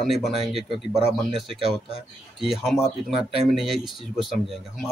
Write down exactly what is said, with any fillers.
नहीं बनाएंगे, क्योंकि बड़ा बनने से क्या होता है कि हम आप इतना टाइम नहीं है इस चीज़ को समझेंगे। हम